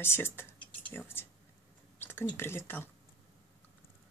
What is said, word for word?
Насест сделать, чтобы не прилетал.